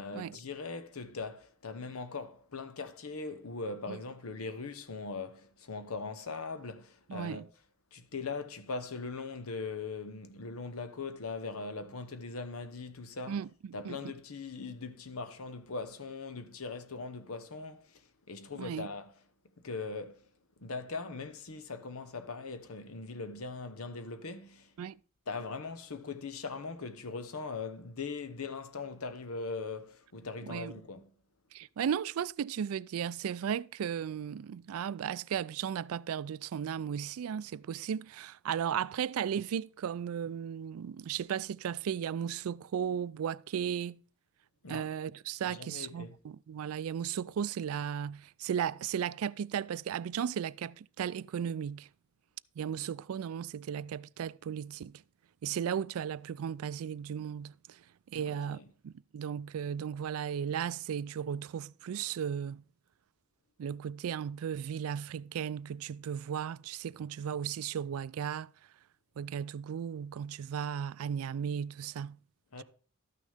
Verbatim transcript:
euh, ouais. direct. Tu as même encore plein de quartiers où, euh, par mm. exemple, les rues sont, euh, sont encore en sable. Euh, ouais. Tu t'es là, tu passes le long de, le long de la côte, là, vers la pointe des Almadies, tout ça. Mm. Tu as plein mm. de petits, de petits marchands de poissons, de petits restaurants de poissons. Et je trouve ouais. que, que Dakar, même si ça commence à paraître être une ville bien, bien développée, ouais. tu as vraiment ce côté charmant que tu ressens euh, dès, dès l'instant où tu arrives euh, où tu arrives dans ouais. la ville, quoi. Ouais, non, je vois ce que tu veux dire. C'est vrai que, ah, bah, est-ce qu'Abidjan n'a pas perdu de son âme aussi, hein, c'est possible. Alors après, tu as les villes comme, euh, je sais pas si tu as fait Yamoussoukro, Bouaké, Non, euh, tout ça qui jamais sont, été. voilà, Yamoussoukro, c'est la, c'est la, c'est la capitale, parce qu'Abidjan, c'est la capitale économique. Yamoussoukro, normalement, c'était la capitale politique. Et c'est là où tu as la plus grande basilique du monde. Et euh, Ok. donc, euh, donc voilà, et là, c'est, tu retrouves plus euh, le côté un peu ville africaine que tu peux voir, tu sais, quand tu vas aussi sur Ouaga, Ouagadougou, ou quand tu vas à Niamey et tout ça. Ouais.